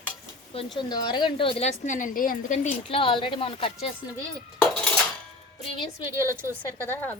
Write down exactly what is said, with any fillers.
కొంచెం దోరగంటూ వదిలేస్తున్నానండి, ఎందుకంటే ఇంట్లో ఆల్రెడీ మనం కట్ చేసినవి ప్రీవియస్ వీడియోలో చూసారు కదా,